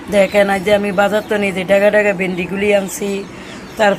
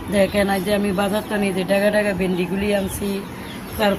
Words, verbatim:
দেখেন আজ আমি বাজার তো নিজে টাকা টাকা ভেন্ডিগুলি আনছি। তার